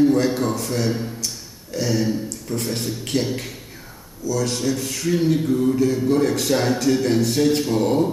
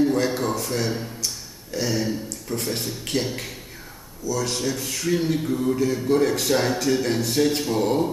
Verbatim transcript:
work of um, um, Professor Keck was extremely good, uh, got excited and searched for